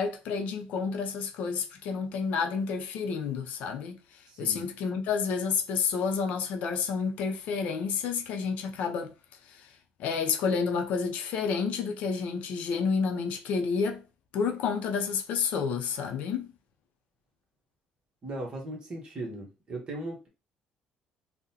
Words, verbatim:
pra ir de encontro a essas coisas, porque não tem nada interferindo, sabe? Eu Sim. sinto que muitas vezes as pessoas ao nosso redor são interferências que a gente acaba é, escolhendo uma coisa diferente do que a gente genuinamente queria por conta dessas pessoas, sabe? Não, faz muito sentido. Eu tenho um